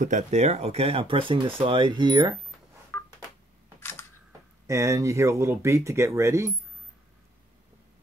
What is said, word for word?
put that there. Okay, I'm pressing the side here. And you hear a little beat to get ready.